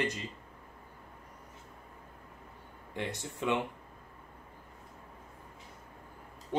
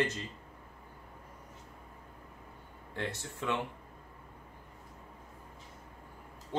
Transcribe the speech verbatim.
medir é, cifrão